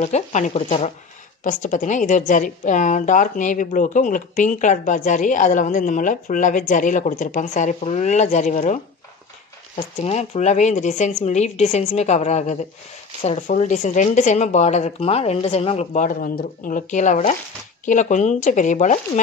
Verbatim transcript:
உங்களுக்கு பண்ணி கொடுத்துட்றோம். ஃபஸ்ட்டு பார்த்திங்கன்னா இது ஒரு ஜரி டார்க் நேவி ப்ளூவுக்கு உங்களுக்கு பிங்க் கலர் ஜரி, அதில் வந்து இந்த மாதிரி ஃபுல்லாகவே ஜரியில் கொடுத்துருப்பாங்க. சாரி ஃபுல்லாக ஜரி வரும். ஃபஸ்ட்டுங்க ஃபுல்லாகவே இந்த டிசைன்ஸ் லீஃப் டிசைன்ஸுமே கவர் ஆகுது. சார் ஃபுல் டிசைன் ரெண்டு சைடுமே பார்டர் இருக்குமா, ரெண்டு சைடுமே உங்களுக்கு பார்டர் வந்துடும். உங்களுக்கு கீழே விட கீழே கொஞ்சம் பெரிய பார்டர்,